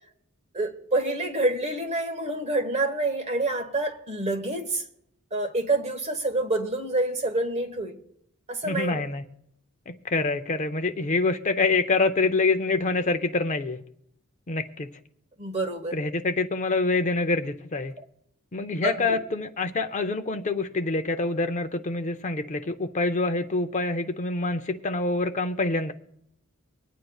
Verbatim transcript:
अ, पहिले घडलेली नाही म्हणून घडणार नाही आणि आता लगेच अ, एका दिवसात सगळं बदलून जाईल, सगळं नीट होईल, असं नाही नाही, होत. नाही. खरं आहे, खरं आहे. म्हणजे ही गोष्ट काही एका रात्रीत लगेच नीट होण्यासारखी तर नाहीये. नक्कीच. तर बरोबर. ह्याच्यासाठी तुम्हाला वेळ देणं गरजेचंच आहे. मग ह्या काळात अगदी. तुम्ही अशा अजून कोणत्या गोष्टी दिल्या, की आता उदाहरणार्थ तुम्ही जे सांगितलं, की उपाय जो आहे तो उपाय आहे, की तुम्ही मानसिक तणावावर काम पहिल्यांदा